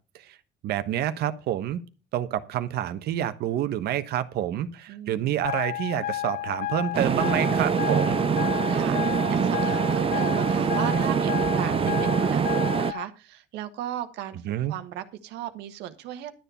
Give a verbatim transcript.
แบบเนี้ยครับผมตรงกับคำถามที่อยากรู้หรือไม่ครับผมอืมหรือมีอะไรที่อยากจะสอบถามเพิ่มเติมบ้างไหมครับผมค่ะอยากสอบถามเพิ่มเติมอะค่ะว่าถ้ามีโอกาสได้เป็นหัวหน้ากลุ่มนะคะแล้วก็การอือฮึ ฝึกความรับผิดชอบมีส่วนช่วยให้